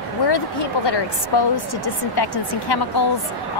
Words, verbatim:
We're the people that are exposed to disinfectants and chemicals